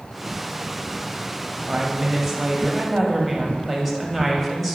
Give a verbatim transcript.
Five minutes later, another man placed a knife in